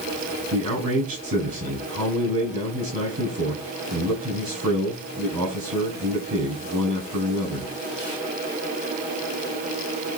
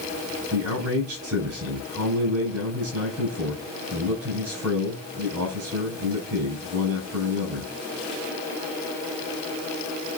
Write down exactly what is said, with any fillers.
The outraged citizen calmly laid down his knife and fork and looked at his frill, the officer, and the pig, one after another.